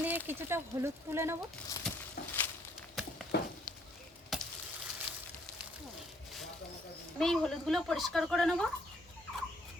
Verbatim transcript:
দিয়ে কিছুটা হলুদ তুলে নেব। আমি হলুদগুলো পরিষ্কার করে নেব।